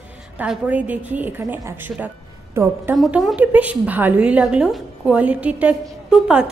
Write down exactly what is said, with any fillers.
তারপরেই দেখি এখানে একশো টাকা টপটা মোটামুটি বেশ ভালোই লাগলো, কোয়ালিটিটা একটু পাতলা